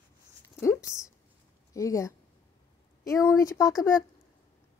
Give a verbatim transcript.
Oops. Here you go. You don't want to get your pocketbook?